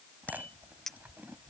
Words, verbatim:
(no speech)